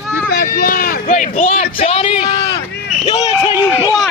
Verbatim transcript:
Get that block! Great block, Johnny! Yo, that's how you block!